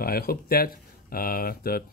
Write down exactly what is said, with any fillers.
I hope that uh, the